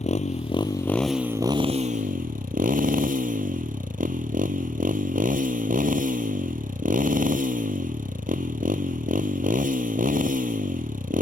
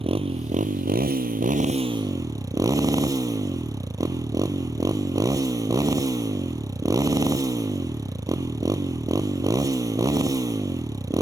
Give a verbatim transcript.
(no speech)